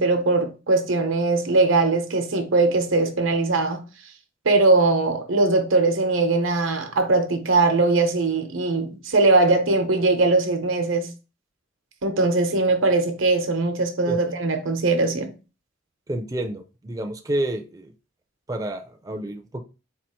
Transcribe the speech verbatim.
pero por cuestiones legales que sí puede que esté despenalizado, pero los doctores se nieguen a, a practicarlo y así, y se le vaya tiempo y llegue a los seis meses. Entonces sí me parece que son muchas cosas a tener en consideración. Te entiendo. Digamos que eh, para abrir un po-